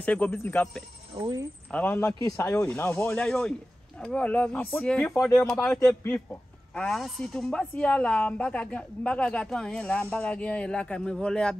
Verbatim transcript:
C'est quoi business qu'a fait? Oui. Alors on a qui ça yo, na volé yo. Voilà, monsieur. Puis faut de m'a pas arrêter puis faut. Ah, si tu m'as si là, m'ba m'ba gatan là, m'ba gagner là quand me voler